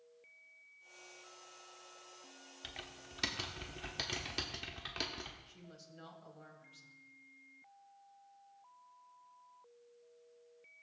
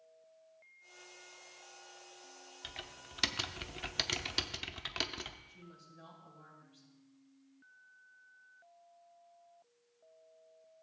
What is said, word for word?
She must not alarm herself.